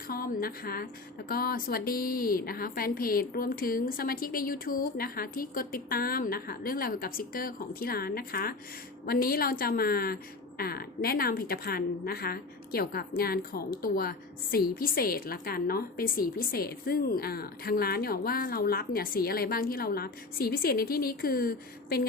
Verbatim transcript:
คอมนะคะแล้วก็สวัสดีนะคะแฟนเพจรวมถึงสมาชิกใน ยูทูบ นะคะที่กดติดตามนะคะเรื่องราวเกี่ยวกับสติกเกอร์ของที่ร้านนะคะวันนี้เราจะมาแนะนำผลิตภัณฑ์นะคะเกี่ยวกับงานของตัวสีพิเศษละกันเนาะเป็นสีพิเศษซึ่งทางร้านเนี่ยบอกว่าเรารับเนี่ยสีอะไรบ้างที่เรารับสีพิเศษในที่นี้คือเป็น